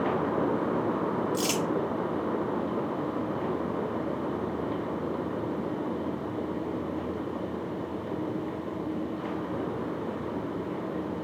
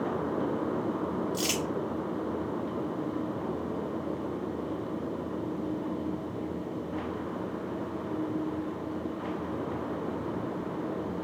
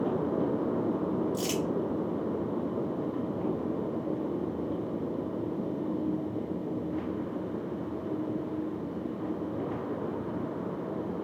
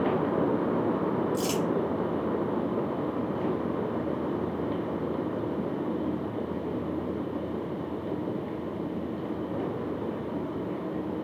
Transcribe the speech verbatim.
(no speech)